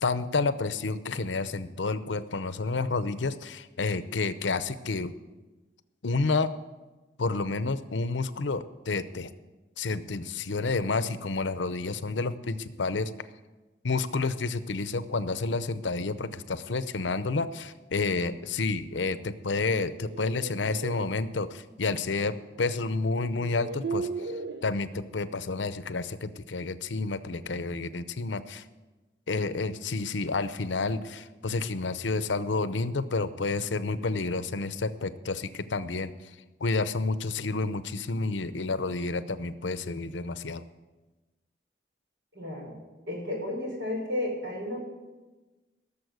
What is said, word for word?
tanta la presión que generas en todo el cuerpo, no solo en las rodillas, eh, que, que hace que una, por lo menos un músculo te, te- se tensione de más y como las rodillas son de los principales músculos que se utilizan cuando haces la sentadilla porque estás flexionándola, eh, sí, eh, te puede, te puede lesionar ese momento y al ser pesos muy, muy altos, pues también te puede pasar una desgracia que te caiga encima, que le caiga alguien encima. Eh, eh, sí, sí, al final, pues el gimnasio es algo lindo, pero puede ser muy peligroso en este aspecto, así que también cuidarse mucho sirve muchísimo y, y la rodillera también puede servir demasiado. Claro. Es que, oye, ¿sabes qué? Hay una